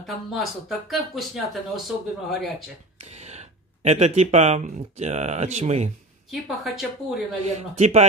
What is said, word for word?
Там масло, такая вкуснятина, особенно горячая. Это типа э, чмы. Типа хачапури, наверное. Типа